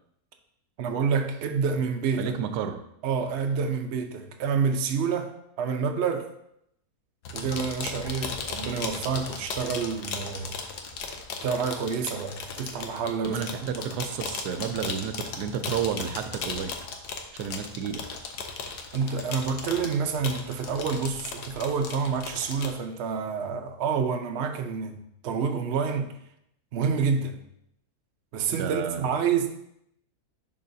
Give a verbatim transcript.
انا بقول لك ابدأ من خليك بيتك. مقر. اه ابدأ من بيتك، اعمل سيولة، اعمل مبلغ، وكده بقى يا باشا ايه، ربنا يوفقك وتشتغل، آه، تعمل حاجة كويسة بقى، تفتح محل كمان مش مثلا. محتاج تخصص مبلغ اللي انت اللي انت تروج لحاجتك اونلاين عشان الناس تجيلك. انت انا بتكلم مثلا، انت في الاول بص، انت في الاول طبعا معكش سيولة، فانت اه وانا معاك ان الترويج اونلاين مهم جدا، بس انت لسه ده عايز